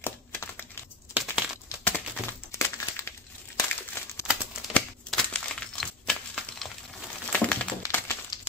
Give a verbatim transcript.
(no speech)